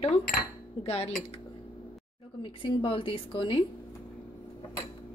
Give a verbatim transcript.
garlic ఒక mixing bowl తీసుకొని